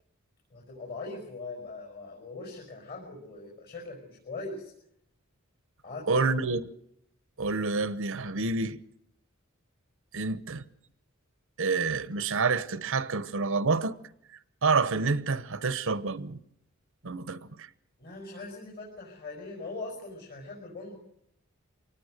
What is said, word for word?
وهتبقى ضعيف وهيبقى ووشك هيحجب ويبقى شكلك مش كويس. قعدت قول له قول له يا ابني يا حبيبي، انت آه، مش عارف تتحكم في رغباتك، اعرف ان انت هتشرب بانجو لما تكبر. انا مش عايزين يفتح عينيه، ما هو اصلا مش هيحب البانجو.